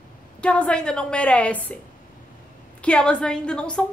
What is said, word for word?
que elas ainda não merecem, que elas ainda não são